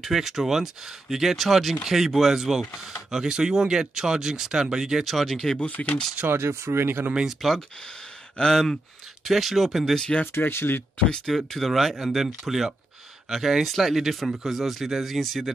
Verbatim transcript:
two extra ones. You get charging cable as well. Okay, so you won't get charging stand, but you get charging cable, so you can just charge it through any kind of mains plug. Um, to actually open this, you have to actually twist it to the right and then pull it up. Okay, and it's slightly different because obviously, as you can see, the